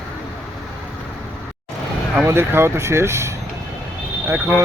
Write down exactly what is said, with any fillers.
আমাদের খাওয়া তো শেষ, এখন